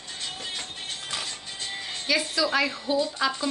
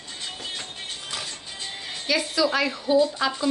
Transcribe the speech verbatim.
yes, so I hope आपको